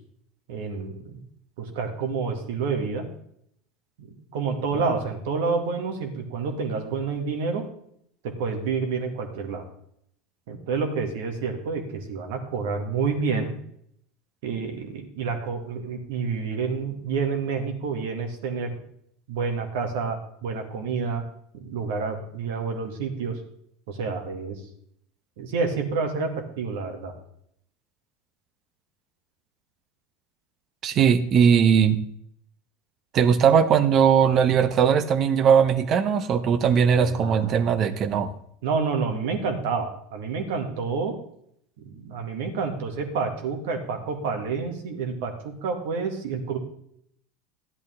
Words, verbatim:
en buscar como estilo de vida, como en todo lado, o sea, en todo lado bueno, siempre y cuando tengas buen dinero, te puedes vivir bien en cualquier lado. Entonces lo que decía es cierto, de que si van a cobrar muy bien eh, y, la, y vivir en, bien en México, bien es tener buena casa, buena comida, lugar a ir a buenos sitios, o sea, es, sí, siempre va a ser atractivo, la verdad. Sí, ¿y te gustaba cuando la Libertadores también llevaba mexicanos o tú también eras como el tema de que no? No, no, no, a mí me encantaba, a mí me encantó, a mí me encantó ese Pachuca, el Paco Palencia, el Pachuca pues, y el Cruz